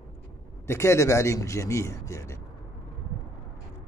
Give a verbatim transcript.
تكاذب عليهم الجميع فعلا.